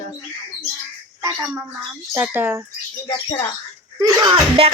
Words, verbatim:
Tata মামা, tata.